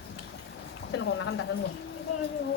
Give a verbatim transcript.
쟤는 그거 나간다, 너.